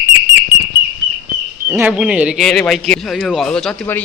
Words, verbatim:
यहाँ बुनेहरू के अरे भाइ के यो घरको जति पनि